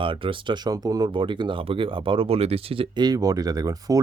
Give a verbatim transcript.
আর ড্রেসটা সম্পূর্ণ বডি কিন্তু আবেগে আবারও বলে দিচ্ছি যে এই বডিটা দেখবেন ফুল